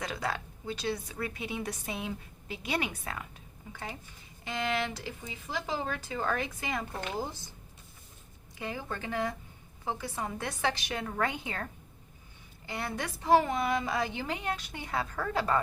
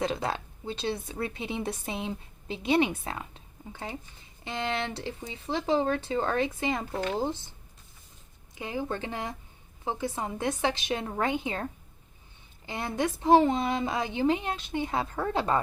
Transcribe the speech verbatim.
instead of that, which is repeating the same beginning sound, okay? And if we flip over to our examples, okay, we're gonna focus on this section right here. And this poem, uh, you may actually have heard about